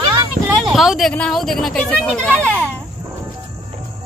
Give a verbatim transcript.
How देखना how देखना कैसे खोल रहा है।